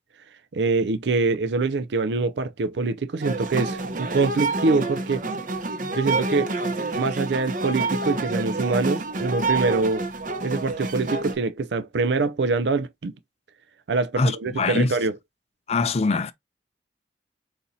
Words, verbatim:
eh, y que eso lo incentiva el mismo partido político, siento que es conflictivo porque yo siento que más allá del político y que seamos humanos, uno primero, ese partido político tiene que estar primero apoyando al- a las A personas su de su país, territorio. a su nación.